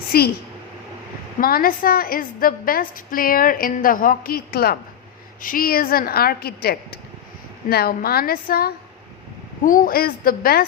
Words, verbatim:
C. Manasa is the best player in the hockey club. She is an architect. Now, Manasa, who is the best